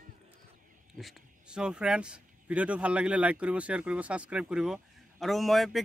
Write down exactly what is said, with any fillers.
so friends video तो ভাল লাগিলে लाइक करिब शेयर करिब सब्सक्राइब करिब और मैं